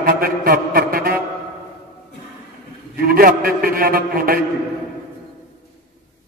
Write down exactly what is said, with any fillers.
तरी चालू करताना जेवढी आपल्या शरीराला तोंडायची